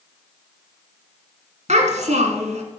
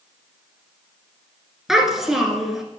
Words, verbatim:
Darllen